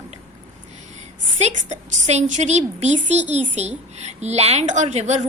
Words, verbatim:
sixth century B C ई से land और river